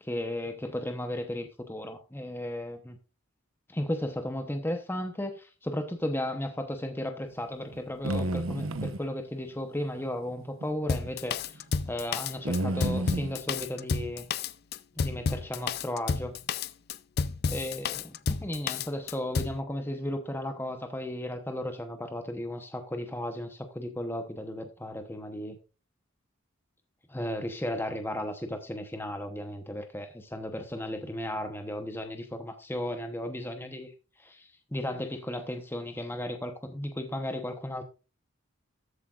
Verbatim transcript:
che, che potremmo avere per il futuro. E, e questo è stato molto interessante, soprattutto mi ha, mi ha fatto sentire apprezzato perché proprio per, come- per quello che ti dicevo prima io avevo un po' paura, invece eh, hanno cercato sin da subito di, di metterci a nostro agio. E quindi niente, adesso vediamo come si svilupperà la cosa, poi in realtà loro ci hanno parlato di un sacco di fasi, un sacco di colloqui da dover fare prima di eh, riuscire ad arrivare alla situazione finale, ovviamente, perché essendo persone alle prime armi abbiamo bisogno di formazione, abbiamo bisogno di, di tante piccole attenzioni che magari qualcun- di cui magari qualcun altro